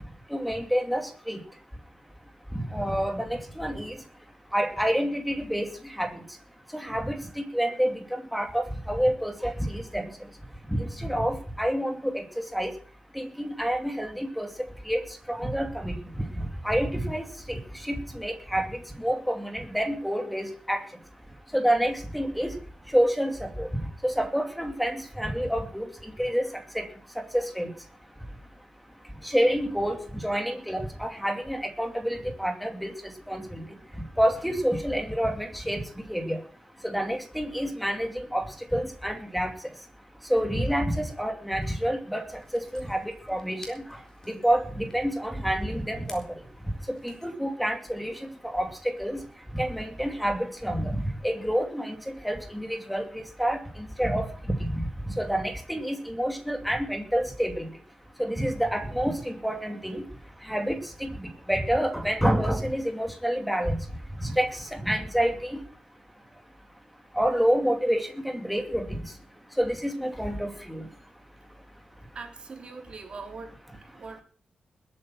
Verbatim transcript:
to maintain the streak. Uh, the next one is identity based habits. So, habits stick when they become part of how a person sees themselves. Instead of I want to exercise, thinking I am a healthy person creates stronger commitment. Identify shi- shifts make habits more permanent than goal based actions. So, the next thing is social support. So, support from friends, family, or groups increases success, success rates. Sharing goals, joining clubs, or having an accountability partner builds responsibility. Positive social environment shapes behavior. So the next thing is managing obstacles and relapses. So relapses are natural, but successful habit formation depot- depends on handling them properly. So people who plan solutions for obstacles can maintain habits longer. A growth mindset helps individual restart instead of quitting. So the next thing is emotional and mental stability. So this is the utmost important thing. Habits stick be- better when the person is emotionally balanced. Stress, anxiety, or low motivation can break routines. So this is my point of view. Absolutely. Wha- What what